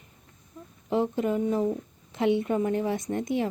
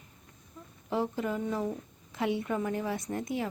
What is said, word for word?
अ क्रम नऊ खालीलप्रमाणे वाचण्यात यावे.